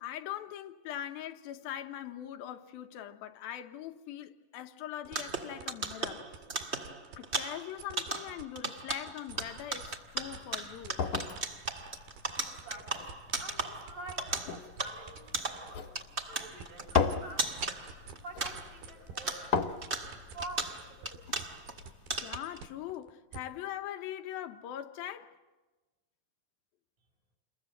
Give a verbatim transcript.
I don't think planets decide my mood or future, but I do feel astrology acts like a mirror. It tells you something and you reflect on whether it's true for you. Exactly. And it's like astrology teaches people didn't know that, but I treat it more like a form of Yeah, true. Have you ever read your birth chart?